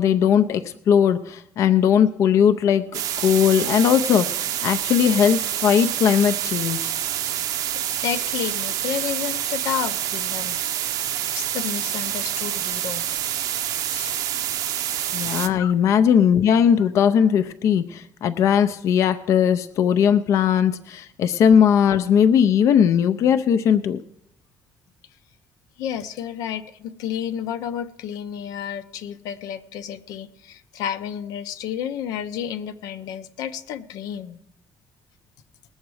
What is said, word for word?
they don't explode and don't pollute like coal, and also actually help fight climate change. Exactly, nuclear isn't the dark villain. It's the misunderstood hero. Yeah, imagine India in two thousand fifty, advanced reactors, thorium plants, S M Rs, maybe even nuclear fusion too. Yes, you're right. And clean, what about clean air, cheap electricity, thriving industry, and energy independence? That's the dream.